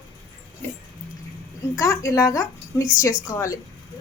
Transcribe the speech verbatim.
ఇంకా ఇలాగా మిక్స్ చేసుకోవాలి.